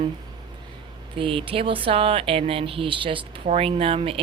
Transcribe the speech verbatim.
the table saw, and then he's just pouring them